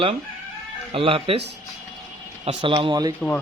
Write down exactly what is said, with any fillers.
আল্লাহ হাফেজ। আসসালামু আলাইকুম।